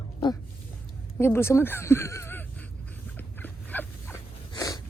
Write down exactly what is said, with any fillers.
Oh, gibul sama.